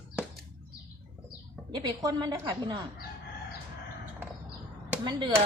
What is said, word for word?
อย่าไปคนมันเด้อค่ะพี่น้องมันเดือด